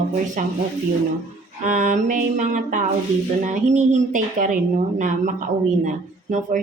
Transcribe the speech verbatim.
For some of you, no, uh, may mga tao dito na hinihintay ka rin, no, na makauwi na, no, for